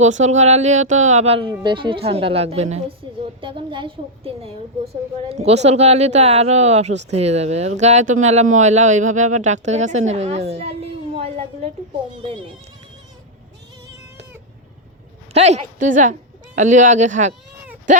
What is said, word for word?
গোসল করালেও তো আবার বেশি ঠান্ডা লাগবে না, গোসল করালে তো আরো অসুস্থ হয়ে যাবে, আর গায়ে তো মেলা ময়লা, ওইভাবে আবার ডাক্তারের কাছে নেমে যাবে। তুই যা, আলিও আগে খাক।